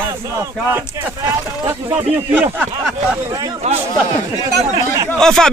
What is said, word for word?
Tá com o Fabinho aqui, ó. Ô, Fabinho.